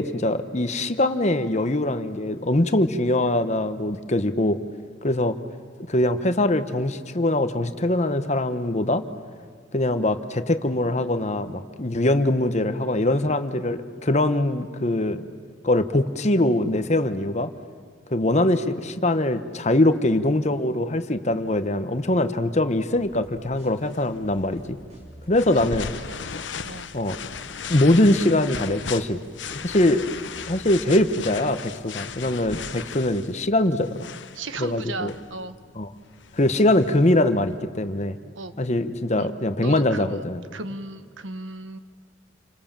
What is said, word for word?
진짜 이 시간의 여유라는 게 엄청 중요하다고 느껴지고, 그래서 그냥 회사를 정시 출근하고 정시 퇴근하는 사람보다 그냥 막 재택근무를 하거나 막 유연근무제를 하거나 이런 사람들을, 그런 그 거를 복지로 내세우는 이유가 그 원하는 시, 시간을 자유롭게 유동적으로 할 수 있다는 거에 대한 엄청난 장점이 있으니까 그렇게 하는 거라고 생각한단 말이지. 그래서 나는 어, 모든 시간이 다 내 것이, 사실 사실 제일 부자야 백수가. 왜냐면 백수는 이제 시간 부자잖아. 시간 부자. 어. 어. 그리고 시간은 금이라는 말이 있기 때문에 어. 사실 진짜 그냥 백만장자거든. 금, 금,